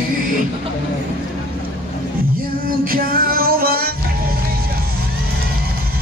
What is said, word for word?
Yang kau